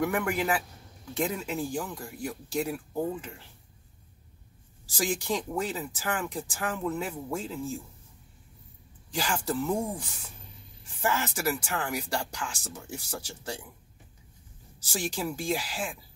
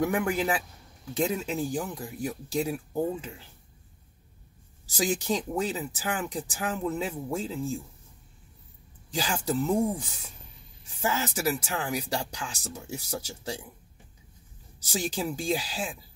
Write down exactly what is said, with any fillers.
Remember, you're not getting any younger. You're getting older. So you can't wait in time, because time will never wait on you. You have to move faster than time, if that's possible, if such a thing, so you can be ahead.